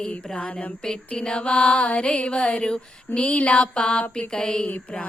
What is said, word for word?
ప్రాణం పెట్టిన వారెవరు నీలా పాపికై